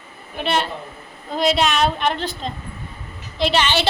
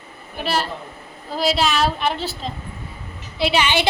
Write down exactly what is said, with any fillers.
ওটা ওইটা আরো দশটা এটা এটা